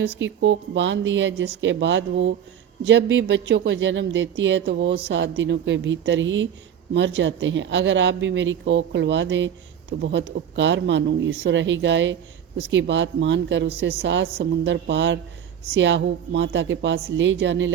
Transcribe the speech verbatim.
उसकी कोख बांध दी है, जिसके बाद वो जब भी बच्चों को जन्म देती है तो वो सात दिनों के भीतर ही मर जाते हैं। अगर आप भी मेरी कोख खुलवा दें तो बहुत उपकार मानूंगी। सुरही गाय उसकी बात मानकर उसे सात समुंदर पार स्याहू माता के पास ले जाने